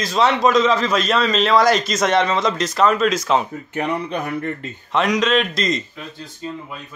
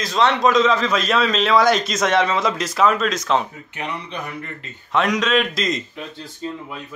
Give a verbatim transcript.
Rizwan photography भैया में मिलने वाला है इक्कीस हजार में, मतलब डिस्काउंट पे डिस्काउंट। फिर कैनन का hundred D hundred D touch screen wifi